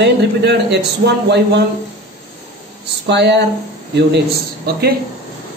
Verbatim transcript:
Again repeated x one y one square units. Okay.